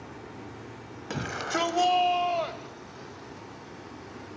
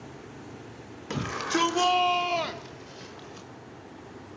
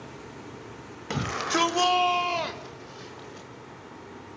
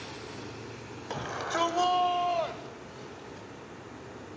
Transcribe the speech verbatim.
Two more!